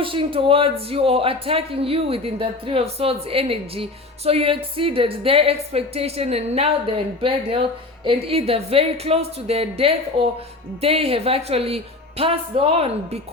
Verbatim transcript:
pushing towards you or attacking you within the Three of Swords energy. So you exceeded their expectation and now they're in bad health and either very close to their death or they have actually passed on because